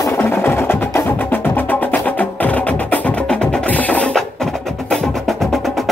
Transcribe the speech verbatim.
(no speech)